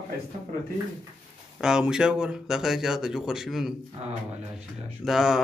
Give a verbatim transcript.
خسته پرتی هغه مشاور دغه چې هغه جوخر شوی نو اه ولا چې دا